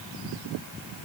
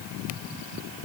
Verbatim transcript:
(no speech)